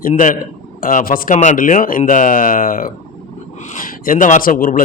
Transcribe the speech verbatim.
இந்த ஃபஸ்ட் கமாண்ட்லேயும் இந்த எந்த வாட்ஸ்அப் குரூப்பில்